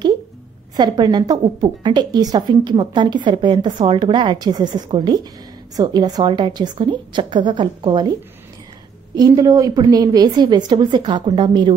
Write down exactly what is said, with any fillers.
కి సరిపడినంత ఉప్పు, అంటే ఈ స్టఫింగ్కి మొత్తానికి సరిపోయేంత సాల్ట్ కూడా యాడ్ చేసేసేసుకోండి. సో ఇలా సాల్ట్ యాడ్ చేసుకొని చక్కగా కలుపుకోవాలి. ఇందులో ఇప్పుడు నేను వేసే వెజిటబుల్సే కాకుండా మీరు